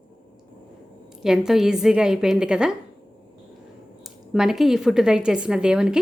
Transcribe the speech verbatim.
ఎంతో ఈజీగా అయిపోయింది కదా. మనకి ఈ ఫుడ్ దయచేసిన దేవునికి